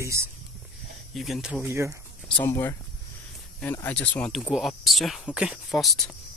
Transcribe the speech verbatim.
You can throw here somewhere, and I just want to go upstairs. Okay, first